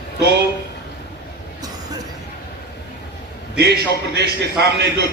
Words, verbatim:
तो देश और प्रदेश के सामने जो